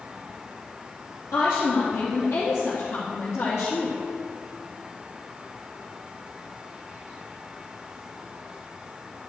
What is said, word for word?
I shall not pay him any such compliment, I assure you.